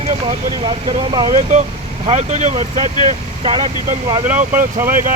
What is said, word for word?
મહત્વની વાત કરવામાં આવે તો હાલ તો જે વરસાદ છે કાળા ડિબાંગ વાદળાઓ પણ છવાઈ ગયા.